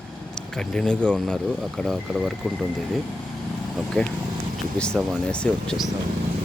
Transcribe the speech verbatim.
కంటిన్యూగా ఉన్నారు. అక్కడ అక్కడ వరకు ఉంటుంది ఇది. ఓకే, చూపిస్తాం అనేసి వచ్చేస్తాం.